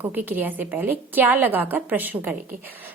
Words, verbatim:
को की क्रिया से पहले क्या लगाकर प्रश्न करेंगे।